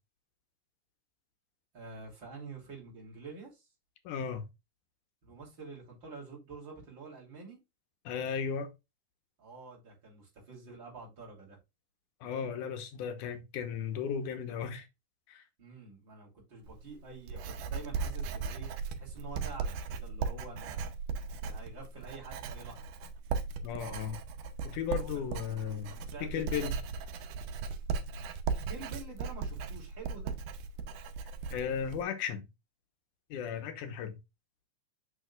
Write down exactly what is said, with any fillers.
آه في انهي فيلم انجليريوس؟ اه. الممثل اللي كان طالع زو- دور ظابط اللي هو الالماني. ايوه. اه ده كان مستفز لأبعد درجة ده. اه لا بس ده كان كان دوره جامد اوي. امم انا ما كنتش بطيء اي، كنت دايما حاسس بالايه، تحس ان هو ثعلب كده، اللي هو انا هيغفل اي حد في اي لحظة. اه اه. وفي هو برضو كان آه في فعلا كيل بيل. كيل بيل ده انا ما شفتوش، حلو ده. آه هو اكشن، يعني اكشن حلو.